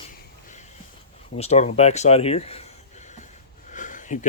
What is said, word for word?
I'm going to start on the back side here. You've